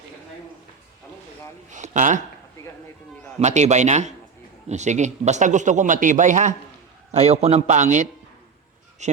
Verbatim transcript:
Ha? Matibay na? Sige. Basta gusto ko matibay ha. Ayoko ng pangit.